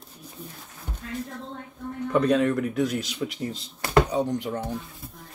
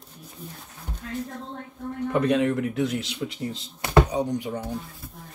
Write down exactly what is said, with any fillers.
Probably getting everybody dizzy switching these albums around.